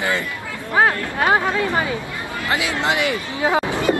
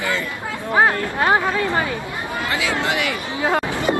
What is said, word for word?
What? I don't have any money. I need money. No.